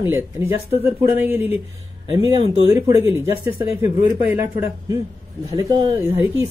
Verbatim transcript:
चांगले आहेत आणि जास्त जर पुढे नाही गेलेली, आणि मी काय म्हणतो जरी पुढे गेली जास्त जास्त काय फेब्रुवारी पहिला आठवडा झाले का झाले की